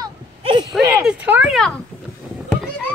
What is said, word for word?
Look at this turtle.